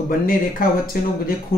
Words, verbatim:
બંને રેખા વચ્ચેનો જે ખૂણો